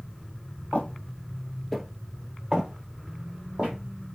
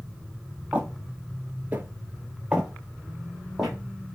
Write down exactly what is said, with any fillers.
(no speech)